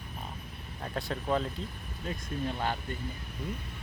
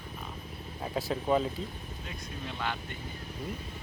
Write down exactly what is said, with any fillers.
আকাশের কোয়ালিটি দেখছি মেলা আর দেখি